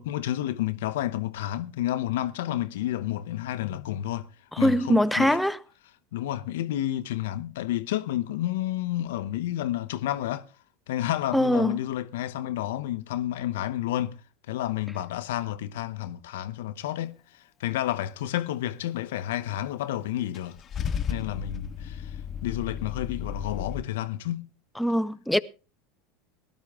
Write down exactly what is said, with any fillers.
Môi trường du lịch của mình kéo dài tầm một tháng, thành ra một năm chắc là mình chỉ đi được một đến hai lần là cùng thôi. Ôi, Mình một không tháng á? đúng rồi, mình ít đi chuyến ngắn, tại vì trước mình cũng ở Mỹ gần, à, chục năm rồi á, thành ra là Ờ. khi nào mình đi du lịch mình hay sang bên đó mình thăm em gái mình luôn. Thế là mình bảo đã sang rồi thì thang hẳn một tháng cho nó chót ấy, thành ra là phải thu xếp công việc trước đấy phải hai tháng rồi bắt đầu mới nghỉ được, nên là mình đi du lịch nó hơi bị, gọi là, gò bó về thời gian một chút. Ờ, vậy